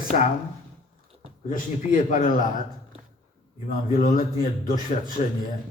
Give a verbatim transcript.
sam, chociaż nie piję parę lat i mam wieloletnie doświadczenie